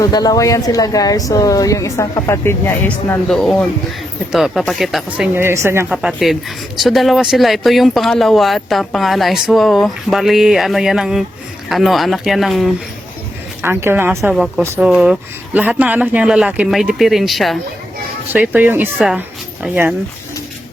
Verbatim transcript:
So, dalawa yan sila guys. So, yung isang kapatid niya is nandoon. Ito, papakita ko sa inyo yung isa niyang kapatid. So, dalawa sila. Ito yung pangalawa at uh, panganay. So, bali, ano yan ang, ano, anak yan ng uncle ng asawa ko. So, lahat ng anak niyang lalaki may diferensya. So, ito yung isa. Ayan.